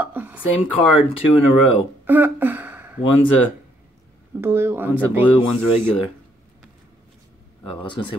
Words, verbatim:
Same card, two in a row. One's a blue, one's, one's a, a blue, one's a regular. Oh, I was gonna say